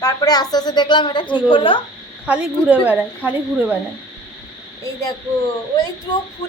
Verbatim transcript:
তারপরে আস্তে আস্তে দেখলাম এটা ঠিক হলো। খালি ঘুরে বেড়ায় খালি ঘুরে বেড়ায় এই দেখো ওই চোখ